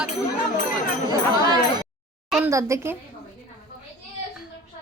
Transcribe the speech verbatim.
কোন দাঁত দেখি?